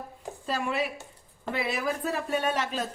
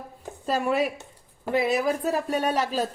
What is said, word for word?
त्यामुळे वेळेवर जर आपल्याला लागलं